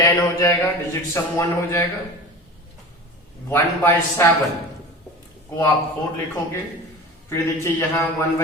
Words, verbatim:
Ten हो जाएगा, digit सम one हो जाएगा। वन बाई सेवन को आप फोर लिखोगे, फिर देखिए यहाँ वन